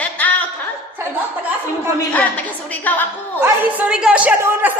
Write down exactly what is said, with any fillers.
Get out, ha? Saan ba? Taga-Surigao ako. Ay, Surigao siya doon na sa